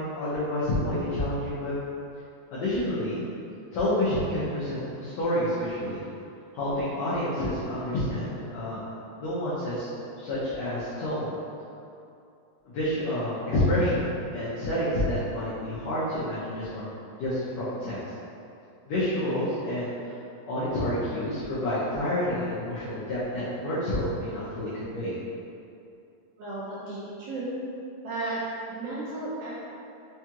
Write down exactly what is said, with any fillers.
otherwise avoid a challenging web. Additionally, television can present stories visually, helping audiences understand uh, nuances such as tone, visu- uh, expression, and settings that might be hard to imagine just from just from text. Visuals and auditory cues provide clarity and emotional depth that words alone may not fully convey. Well, that's true. But mental